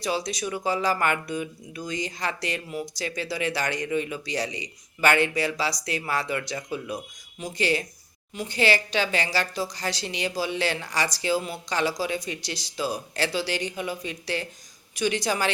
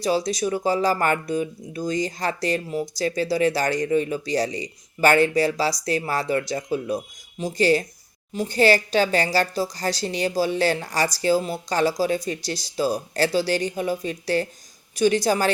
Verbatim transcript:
চলতে শুরু করলাম আর দুই হাতের মুখ চেপে ধরে দাঁড়িয়ে রইল পিয়ালি। বাড়ির বেল বাজতেই মা দরজা খুলল। মুখে মুখে একটা ব্যঙ্গাত্মক হাসি নিয়ে বললেন, আজকেও মুখ কালো করে ফিরছিস তো? এত দেরি হলো ফিরতে? চুরি চামারি